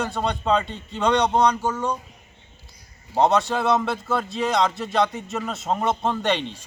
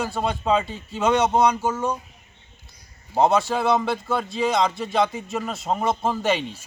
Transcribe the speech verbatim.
সমাজ পার্টি কিভাবে অপমান করলো। বাবা সাহেব আম্বেদকর যে আর্য জাতির জন্য সংরক্ষণ দেয়নি,